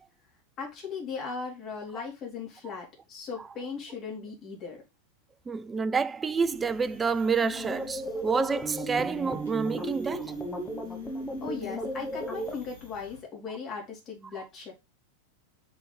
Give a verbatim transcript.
Actually, they are uh, life isn't flat, so pain shouldn't be either. Hmm, now that piece there with the mirror shirts, was it scary mo- uh, making that? Oh, yes, I cut my finger twice, very artistic bloodshed.